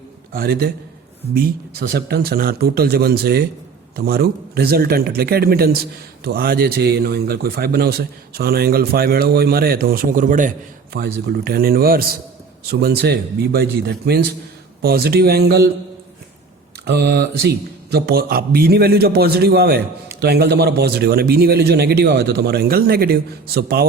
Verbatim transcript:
આ રીતે બી સસેપ્ટન્સ અને આ ટોટલ જે બનશે એ તમારું રિઝલ્ટન્ટ એટલે કે એડમિટન્સ. તો આ જે છે એનો એંગલ કોઈ ફાઈવ બનાવશે. સો આનો એંગલ ફાઈવ મેળવવો હોય મારે તો શું કરવું પડે? Five is equal to tan inverse શું બનશે? બી by G. That means positive angle C જો બીની વેલ્યુ જો પોઝિટિવ આવે તો એંગલ તમારો પોઝિટિવ અને બીની વેલ્યુ જો નેગેટિવ આવે તો તમારો એંગલ નેગેટિવ. સો પાવર